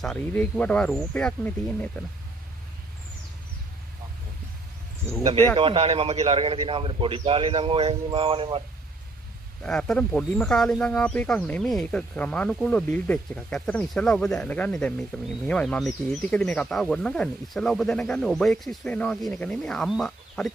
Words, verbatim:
ශරීරය කිව්වට වා රූපයක් නේ තියෙන්නේ එතන. රූපයක් මේක වටානේ මම කියලා අරගෙන තිනා හැම පොඩි කාලේ ඉඳන් ඔය හිමාවනේ මට. ඇත්තටම පොඩිම කාලේ ඉඳන් ආපු එකක් නෙමෙයි. ඒක ක්‍රමානුකූලව බිල්ඩ් වෙච්ච එකක්. ඇත්තටම ඉස්සලා ඔබ දැනගන්නේ දැන් මේක මෙහෙමයි මම මේ චීටිකදී මේ කතාව ගොඩනගන්නේ. ඉස්සලා ඔබ දැනගන්නේ ඔබ එක්සිස්ට් වෙනවා කියන එක නෙමෙයි. අම්මා හරි